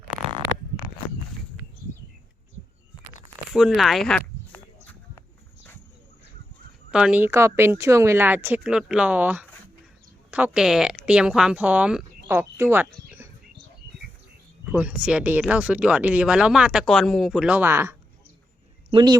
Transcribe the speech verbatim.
ฝุ่นหลายค่ะตอนนี้ก็เป็นช่วงเวลาเช็ครถรอเท่าแก่เตรียมความพร้อมออกจวดผุนเสียเดชเล่าสุดยอดอีหลีว่าเรามาตะกอนมูผุนเราว่ามื้อนี้